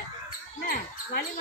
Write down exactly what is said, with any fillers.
ना वाली